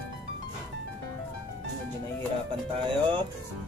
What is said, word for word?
Medyo nahihirapan tayo.